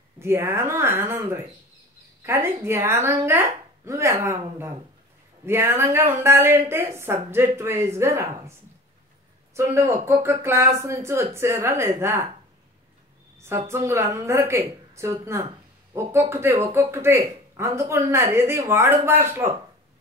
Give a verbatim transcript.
ధ్యానం ఆనందమే, కానీ ధ్యానంగా నువ్వు ఎలా ఉండాలి? ధ్యానంగా ఉండాలి అంటే సబ్జెక్ట్ వైజ్గా రావాల్సింది. చూడండి, ఒక్కొక్క క్లాస్ నుంచి వచ్చారా లేదా? సత్సంగులు అందరికీ చూస్తున్నాను, ఒక్కొక్కటి ఒక్కొక్కటి అందుకుంటున్నారు. ఏది వాడుక భాషలో